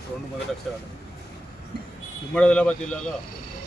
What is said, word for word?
రెండు మొదటి అక్షరాలు. ఉమ్మడి ఆదిలాబాద్ జిల్లాలో